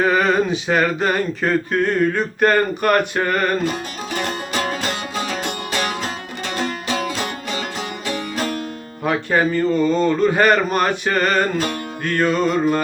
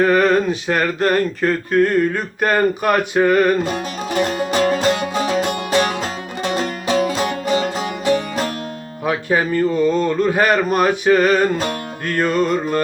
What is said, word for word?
Şerden kötülükten kaçın. Hakemi olur her maçın diyorlar.